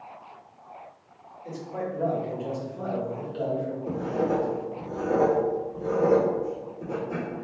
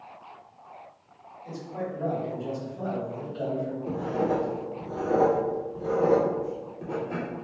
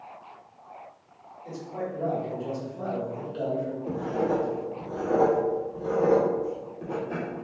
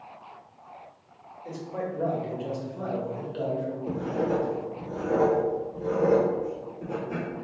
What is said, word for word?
It's quite rough and just flat what I have done for a portrait.